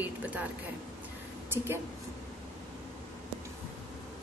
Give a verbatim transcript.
बता रखा है। ठीक है।